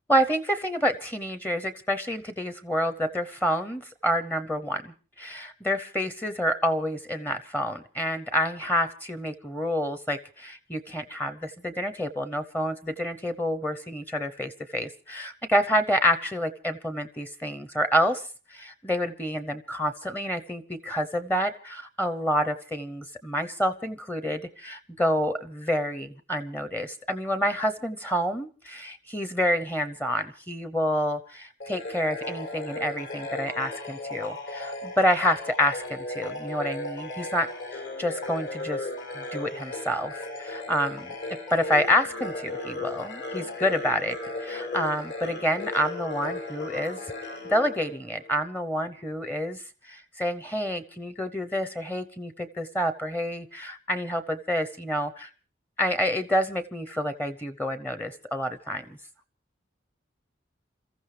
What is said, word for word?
Well, I think the thing about teenagers, especially in today's world, that their phones are number one. Their faces are always in that phone. And I have to make rules like you can't have this at the dinner table, no phones at the dinner table. We're seeing each other face to face. Like I've had to actually like implement these things or else they would be in them constantly. And I think because of that, a lot of things, myself included, go very unnoticed. I mean, when my husband's home, he's very hands on. He will take care of anything and everything that I ask him to, but I have to ask him to. You know what I mean? He's not just going to just do it himself. Um, if, but if I ask him to, he will. He's good about it. Um, but again, I'm the one who is delegating it. I'm the one who is saying, hey, can you go do this? Or hey, can you pick this up? Or hey, I need help with this. You know, I, I it does make me feel like I do go unnoticed a lot of times.